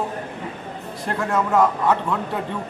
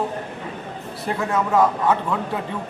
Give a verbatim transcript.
সেখানে আমরা আট ঘন্টা ডিউটি